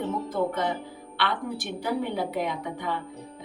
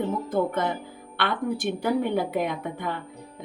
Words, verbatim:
मुक्त होकर आत्मचिंतन में लग गया तथा